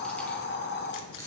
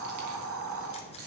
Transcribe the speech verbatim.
(no speech)